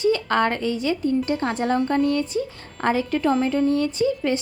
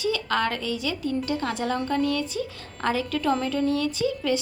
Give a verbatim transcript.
আর এই যে তিনটে কাঁচা লঙ্কা নিয়েছি আর একটু টমেটো নিয়েছি পেস্ট